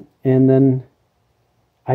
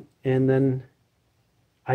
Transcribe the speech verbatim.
and then